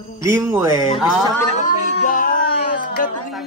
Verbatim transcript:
Limuel. Ah,